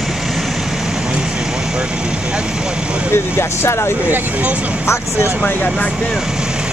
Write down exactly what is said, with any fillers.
He got shot out here. Ox said somebody got knocked down.